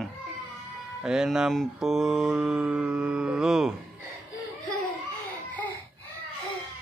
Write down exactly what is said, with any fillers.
enam puluh